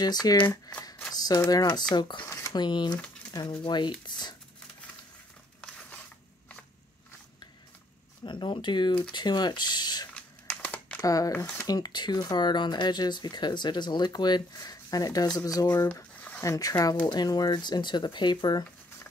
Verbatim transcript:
edges here, so they're not so clean and white. I don't do too much uh, ink too hard on the edges because it is a liquid and it does absorb and travel inwards into the paper.